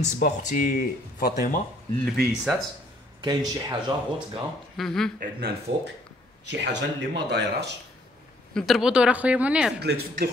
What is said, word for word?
بالنسبه اختي فاطمه اللبيسات كاين شي حاجه غوت غرام عندنا الفوق، شي حاجه اللي ما دايراش. نضربوا دور اخويا منير. تفضلي تفضلي